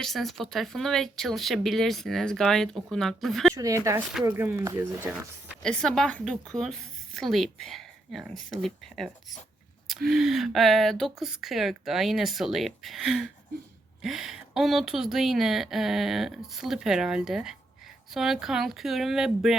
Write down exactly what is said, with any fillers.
fotoğrafını ve çalışabilirsiniz. Gayet okunaklı. Şuraya ders programımızı yazacağız. E, sabah dokuz sleep. Yani sleep, evet. E, dokuz kırkta yine sleep. on otuzda yine e, sleep herhalde. Sonra kalkıyorum ve